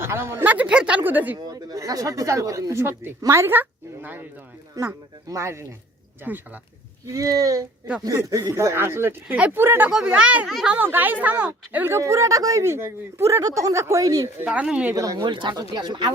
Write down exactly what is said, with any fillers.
না তুই ফের চালু করে দিছি না সত্যি চালু করে দিছি সত্যি মাইর খা না মাইর না যা শালা কি রে আসলে এই পুরোটা কইবি এই থামো গাইস থামো এগুলো পুরোটা কইবি পুরোটা তখন কইনি দাঁড়ানো মেয়ে মোবাইল চার্জ দিয়ে আসো